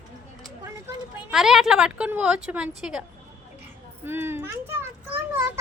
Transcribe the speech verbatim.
అరే అట్లా పట్టుకొని పోవచ్చు మంచిగా.